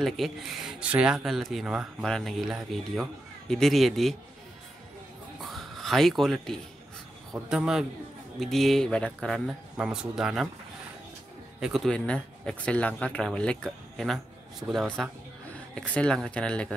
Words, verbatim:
එකේ ශ්‍රේයා කරලා තියෙනවා බලන්න ගිහලා වීඩියෝ ඉදිරියේදී high quality හොඳම විදිහේ වැඩක් කරන්න මම සූදානම් එකතු වෙන්න Excel ලංකා travel එක. එහෙනම් සුබ දවසක් Excel ලංකා channel එක